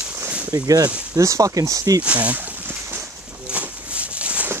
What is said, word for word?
Pretty good. This is fucking steep, man.